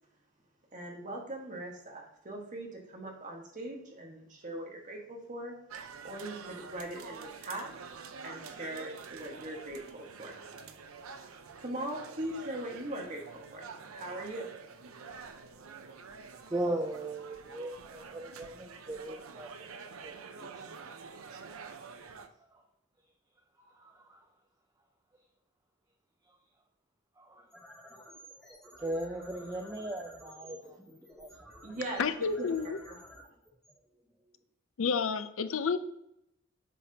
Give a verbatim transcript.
And welcome, Marissa. Feel free to come up on stage and share what you're grateful for, or you can write it in the chat and share what you're grateful for. Kamal, please share what you are grateful for. How are you? Good. Can everybody hear me or am I? Yeah, I can hear you. Yeah, it's a little